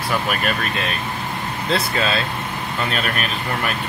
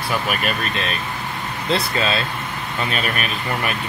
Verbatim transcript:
up like every day. This guy, on the other hand, is more my